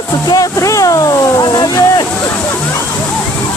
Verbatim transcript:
¡Qué frío!